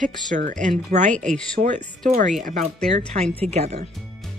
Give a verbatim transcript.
picture and write a short story about their time together.